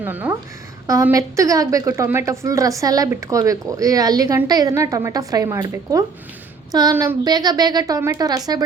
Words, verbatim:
ಮೆತ್ತಗೆ ಆಗಬೇಕು. Tomato full ರಸ ಎಲ್ಲ ಬಿಟ್ಕೋಬೇಕು. ಅಲ್ಲಿ ಗಂಟ ಇದನ್ನು ಟೊಮೆಟೊ ಫ್ರೈ ಮಾಡಬೇಕು. ಬೇಗ ಬೇಗ ಟೊಮೆಟೊ ರಸ